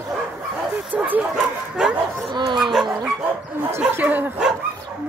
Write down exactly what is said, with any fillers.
Attendez, hein? Oh, mon petit cœur.